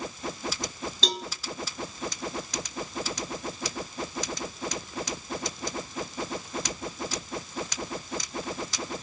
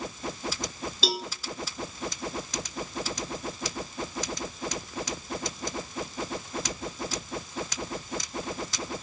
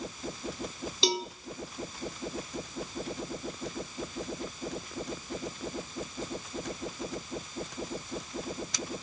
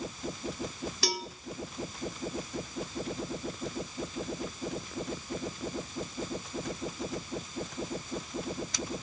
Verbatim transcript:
(no speech)